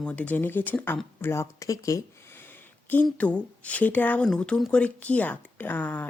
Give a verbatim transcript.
মধ্যে জেনে গেছেন ব্লগ থেকে, কিন্তু সেটা আবার নতুন করে কি